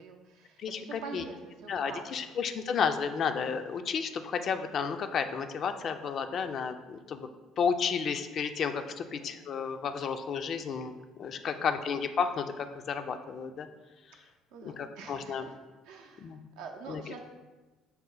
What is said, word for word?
Копейки, Это копейки. полезно, Да, да. детишек, в общем-то, надо надо учить, чтобы хотя бы там, ну, какая-то мотивация была, да, на чтобы поучились перед тем, как вступить, э, во взрослую жизнь, э, ш как как деньги пахнут и как их зарабатывают, да. Ну И да. как можно, ну, А, ну, нави смо